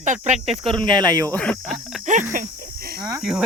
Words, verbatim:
Practice करून घ्यायला येऊ.